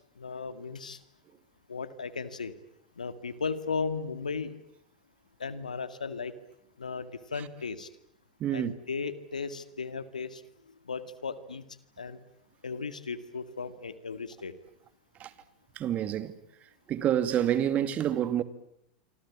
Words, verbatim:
Now means what I can say. Now people from Mumbai and Maharashtra like uh, different taste, and Hmm. they taste they have taste buds for each and every street food from e- every state. Amazing. Because uh, when you mentioned about